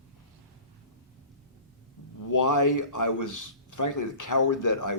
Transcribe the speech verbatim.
why I was, frankly, the coward that I